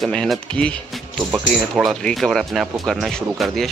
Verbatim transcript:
तो मेहनत की तो बकरी ने थोड़ा रिकवर अपने आप को करना शुरू कर दिया।